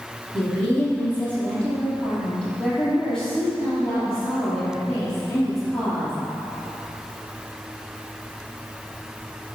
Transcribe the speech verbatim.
The obedient princess went to her apartment, where her nurse soon found out the sorrow in her face and its cause.